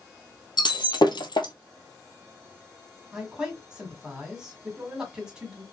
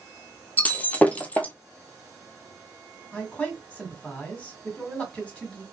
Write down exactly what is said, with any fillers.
I quite sympathise with your reluctance to